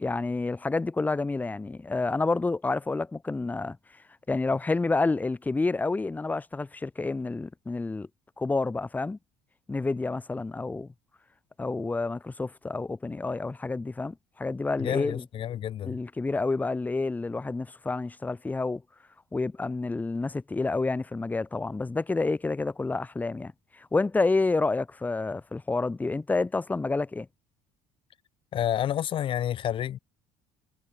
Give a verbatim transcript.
يعني الحاجات دي كلها جميله يعني. آه، انا برضو عارف اقول لك ممكن آه، يعني لو حلمي بقى ال- الكبير قوي ان انا بقى اشتغل في شركه ايه من ال... من الكبار بقى، فاهم؟ نيفيديا مثلا، او او آه، مايكروسوفت او اوبن اي اي او الحاجات دي، فاهم؟ الحاجات دي بقى اللي جامد يا ايه اسطى، جامد جدا. الكبيره قوي بقى، اللي ايه اللي الواحد نفسه فعلا يشتغل فيها و... ويبقى من الناس التقيله قوي يعني في المجال طبعا. بس ده كده ايه كده كده كلها احلام يعني. وانت ايه رايك في في الحوارات دي؟ انت انت اصلا مجالك ايه؟ آه انا اصلا يعني خريج